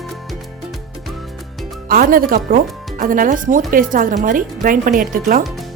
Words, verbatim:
ஆறுனதுக்கப்புறம் அதை நல்லா ஸ்மூத் பேஸ்ட் ஆகிற மாதிரி கிரைண்ட் பண்ணி எடுத்துக்கலாம்.